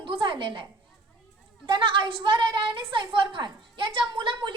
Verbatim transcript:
झालेला आहे. त्यांना ऐश्वर्या राय आणि सैफ खान यांच्या मुलं मुली